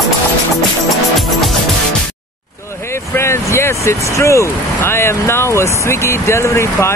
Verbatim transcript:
So hey friends, yes, it's true. I am now a Swiggy delivery partner.